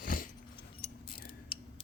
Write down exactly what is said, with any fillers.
(no speech)